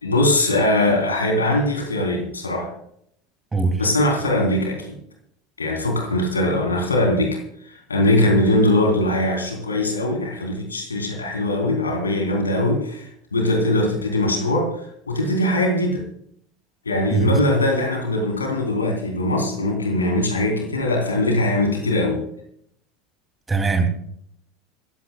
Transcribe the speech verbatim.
بص، آه هيبقى عندي اختيارين بصراحة. قول. بس انا هختار امريكا اكيد. يعني فكك من الاختيار الاول، انا هختار امريكا. امريكا المليون دولار دول هيعيشوك كويس قوي، هيخليك تشتري شقة حلوة قوي، عربية جامدة قوي. تقدر تقدر تبتدي مشروع وتبتدي حياة جديدة. يعني ايوه بالمبلغ ده اللي احنا كنا بنقارنه دلوقتي بمصر ممكن ما يعملش حاجات كتيرة، لا في امريكا هيعمل كتير قوي. تمام.